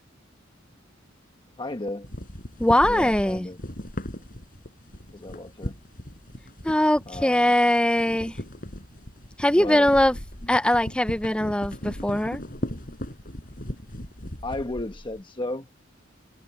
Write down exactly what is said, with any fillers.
Kinda. Yeah, kind Why? of. Because I loved her. Um, Okay. Have you been in but love? Uh, uh, like, have you been in love before her? I would have said so.